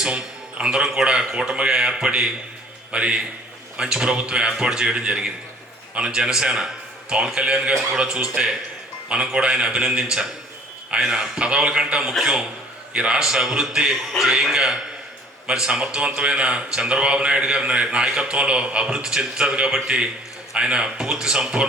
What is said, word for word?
అందరం కూడా కూటమిగా ఏర్పడి మరి మంచి ప్రభుత్వం ఏర్పాటు చేయడం జరిగింది. మన జనసేన పవన్ కళ్యాణ్ గారిని కూడా చూస్తే మనం కూడా ఆయన అభినందించాలి. ఆయన పదవుల కంటే ముఖ్యం ఈ రాష్ట్ర అభివృద్ధి ధ్యేయంగా మరి సమర్థవంతమైన చంద్రబాబు నాయుడు గారి నాయకత్వంలో అభివృద్ధి చెందుతుంది కాబట్టి ఆయన పూర్తి సంపూర్ణ